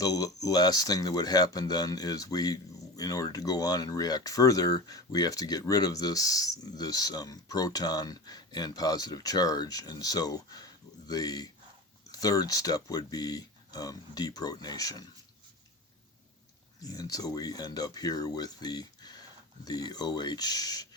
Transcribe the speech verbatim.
the last thing that would happen then is we, in order to go on and react further, we have to get rid of this this um, proton and positive charge, and so the third step would be um, deprotonation. And so we end up here with the the O H